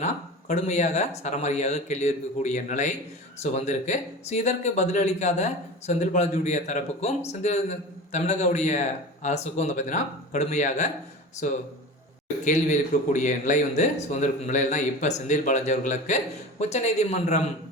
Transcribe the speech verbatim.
கடுமையாக சரமாரியாக கேள்வி இருக்கக்கூடிய நிலை ஸோ வந்திருக்கு. ஸோ இதற்கு பதிலளிக்காத செந்தில் பாலாஜியுடைய தரப்புக்கும் செந்தில் தமிழகவுடைய அரசுக்கும் வந்து பார்த்தீங்கன்னா கடுமையாக ஸோ கேள்வி எழுப்பக்கூடிய நிலை வந்து ஸோ வந்திருக்கும் நிலையில் தான் இப்போ செந்தில் பாலாஜி அவர்களுக்கு உச்சநீதிமன்றம்